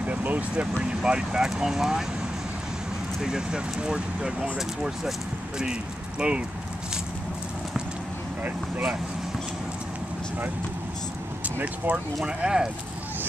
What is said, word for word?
That low step, bring your body back online. Take that step forward, uh, going back towards second. Ready, load. All right, relax. All right. The next part we want to add